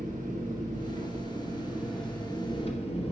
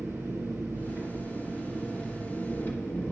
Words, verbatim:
(no speech)